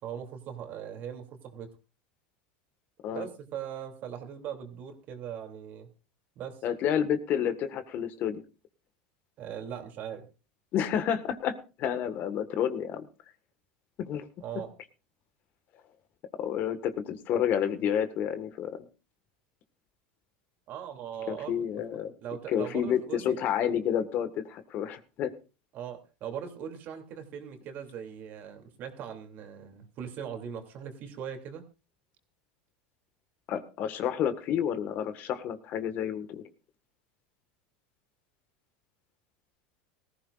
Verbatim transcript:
هو المفروض صح... هي المفروض صاحبته. اه. بس ف... فالأحداث بقى بتدور كده يعني. بس هتلاقي البت اللي بتضحك في الاستوديو. آه لا مش عارف. انا ب- بترول يا عم. اه. او انت كنت بتتفرج على فيديوهات يعني فكان اه ما في اه كنت بتفرج. لو ت... كان لو في برضه بنت تقول صوتها لي. عالي كده بتقعد تضحك في. اه لو برضه تقول لي تشرح لي كده فيلم كده زي آه، سمعت عن آه، فول الصين العظيم، لو تشرح لي فيه شوية كده. اشرح لك فيه ولا ارشح لك حاجه زيه وتقول؟